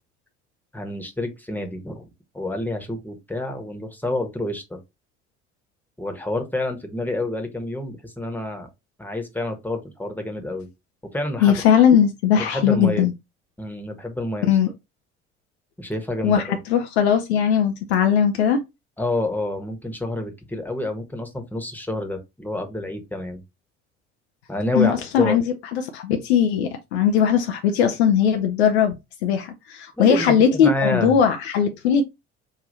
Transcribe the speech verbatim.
هنشترك في نادي. هو قال لي هشوفه وبتاع ونروح سوا، قلت له قشطه. والحوار فعلا في دماغي قوي بقالي كام يوم، بحيث ان انا عايز فعلا اتطور في الحوار ده جامد قوي. وفعلا انا هي حابب فعلا السباحة بحب حلوة المايه. جدا. أمم، انا بحب المايه بصراحه، مم. وشايفها جامده قوي. وهتروح خلاص يعني وتتعلم كده؟ اه اه، ممكن شهر بالكتير قوي، او ممكن اصلا في نص الشهر ده اللي هو قبل العيد كمان. انا ناوي انا على اصلا الموضوع. عندي واحده صاحبتي عندي واحده صاحبتي اصلا هي بتدرب سباحه، وهي طيب ما تيجي حلت لي معايا. الموضوع حلته لي.